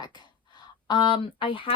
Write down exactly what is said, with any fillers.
Um, I have